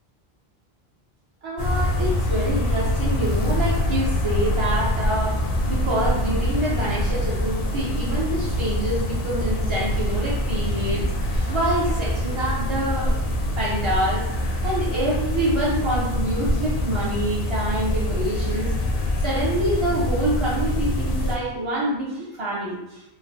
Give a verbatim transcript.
Uh, it's very interesting, you know, like you say that uh, because during the Ganesha Chaturthi, even the strangers become instant, you know, like teammates, while setting up the pandals, and everyone contributes with money, time, decorations. Suddenly, the whole community feels like one big family.